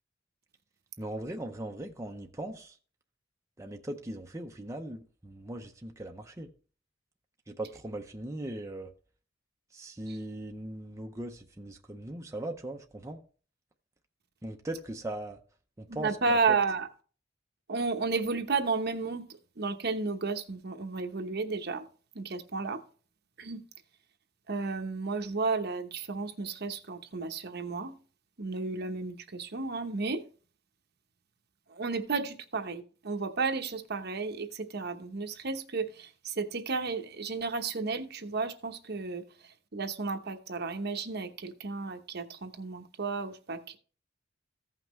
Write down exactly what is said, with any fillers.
Mais en vrai, en vrai, en vrai, quand on y pense, la méthode qu'ils ont fait, au final, moi j'estime qu'elle a marché. J'ai pas trop mal fini et euh, si nos gosses ils finissent comme nous, ça va, tu vois, je suis content. Donc peut-être que ça, on On n'a pense qu'en fait, pas, on on n'évolue pas dans le même monde dans lequel nos gosses vont, vont évoluer déjà. Donc il y a ce point-là. Euh, moi, je vois la différence, ne serait-ce qu'entre ma sœur et moi. On a eu la même éducation, hein, mais on n'est pas du tout pareil. On voit pas les choses pareilles, et cetera. Donc, ne serait-ce que cet écart générationnel, tu vois, je pense que il a son impact. Alors, imagine avec quelqu'un qui a trente ans de moins que toi, ou je sais pas,